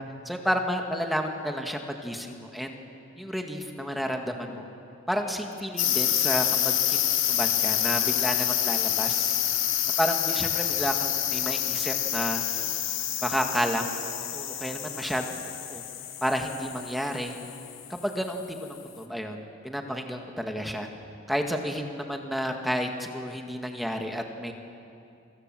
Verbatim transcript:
So, parang ma malalaman mo na lang siya paggising mo and yung relief na mararamdaman mo, parang same feeling din sa kapag tinutuban ka na bigla na lang lalabas, na parang di siyempre bigla kang may maiisip na makakalam o kaya naman masyadong totoo para hindi mangyari. Kapag ganoong tipo ng kutob, ayun, pinapakinggan ko talaga siya. Kahit sabihin naman na kahit siguro hindi nangyari at may